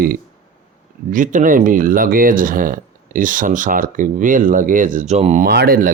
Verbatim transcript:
जितने भी लगेज हैं इस संसार के, वे लगेज जो माड़े लगेज